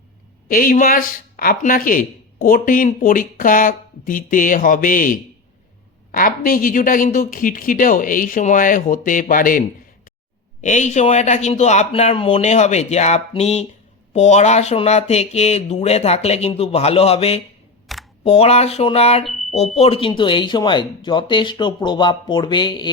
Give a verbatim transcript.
এই মাস আপনাকে কঠিন পরীক্ষা দিতে হবে। আপনি কিছুটা কিন্তু খিটখিটেও এই সময় হতে পারেন। এই সময়টা কিন্তু আপনার মনে হবে যে আপনি পড়াশোনা থেকে দূরে থাকলে কিন্তু ভালো হবে। পড়াশোনার ওপর কিন্তু এই সময় যথেষ্ট প্রভাব পড়বে।